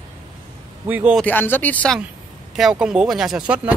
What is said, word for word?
Wigo thì ăn rất ít xăng. Theo công bố của nhà sản xuất nó